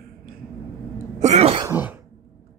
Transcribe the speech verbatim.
(no speech)